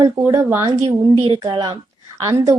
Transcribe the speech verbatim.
கூட வாங்கி உண்டிருக்கலாம். அந்த